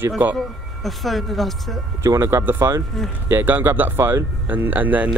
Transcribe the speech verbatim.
You've got, got a phone and that's it. Do you want to grab the phone? Yeah. Yeah, go and grab that phone and, and then